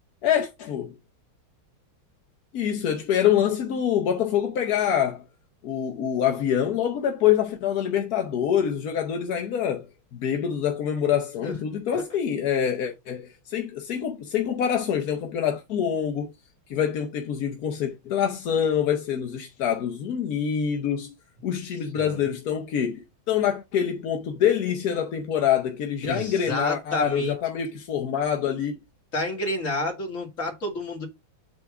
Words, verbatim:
É, tipo, isso, é, tipo, era o lance do Botafogo pegar o, o avião logo depois da final da Libertadores, os jogadores ainda bêbados da comemoração e tudo. Então, assim, é, é, é, sem, sem, com- sem comparações, né? Um campeonato longo, que vai ter um tempozinho de concentração, vai ser nos Estados Unidos. Os times brasileiros estão o quê? Estão naquele ponto delícia da temporada, que eles já engrenaram, já tá Exatamente. meio que formado ali. Tá engrenado, não tá todo mundo